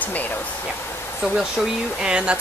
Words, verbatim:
tomatoes. Yeah. So we'll show you, and that's